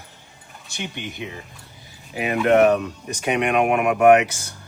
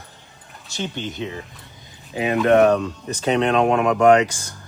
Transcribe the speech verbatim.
cheapy here. And um, this came in on one of my bikes.